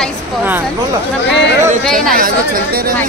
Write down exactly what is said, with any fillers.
nice person. Very nice.